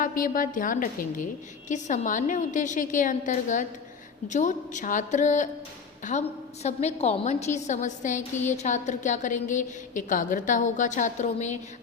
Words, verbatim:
आप ये बात ध्यान रखेंगे कि सामान्य उद्देश्य के अंतर्गत जो छात्र, हम सब में कॉमन चीज़ समझते हैं कि ये छात्र क्या करेंगे, एकाग्रता होगा छात्रों में,